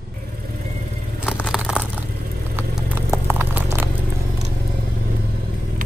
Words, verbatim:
(no speech)